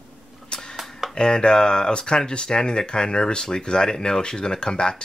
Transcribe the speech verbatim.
And uh, I was kind of just standing there kind of nervously because I didn't know if she was going to come back